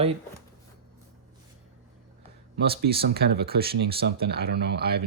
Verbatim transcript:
Must be some kind of a cushioning something. I don't know. I haven't